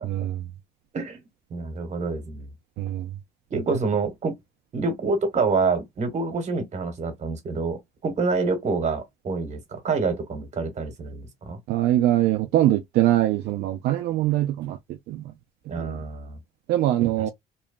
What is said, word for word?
うん、なるほどですね。うん、結構その旅行とかは、旅行がご趣味って話だったんですけど、国内旅行が多いですか？海外とかも行かれたりするんですか？海外ほとんど行ってない、そのまあお金の問題とかもあってっていうのもあるんですけど、あでもあの、